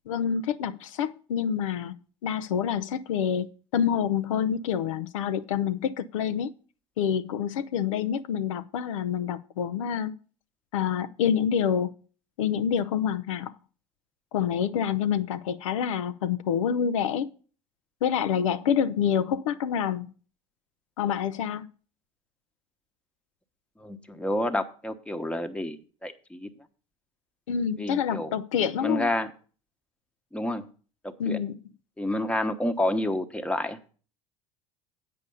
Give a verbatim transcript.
Vâng, thích đọc sách nhưng mà đa số là sách về tâm hồn thôi, như kiểu làm sao để cho mình tích cực lên ấy. Thì cuốn sách gần đây nhất mình đọc á, là mình đọc cuốn à, à, yêu những điều yêu những điều không hoàn hảo. Cuốn ấy làm cho mình cảm thấy khá là hứng thú với vui vẻ, với lại là giải quyết được nhiều khúc mắc trong lòng. Còn bạn thì sao? Ừ, chủ yếu đọc theo kiểu là để giải trí thôi. Ừ, chắc Vì là đọc kiểu đọc truyện đúng không? manga, đúng rồi, đọc Ừ. truyện thì manga nó cũng có nhiều thể loại.